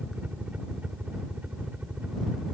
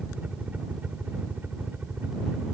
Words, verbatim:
(no speech)